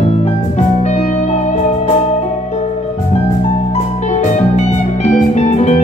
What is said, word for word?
(no speech)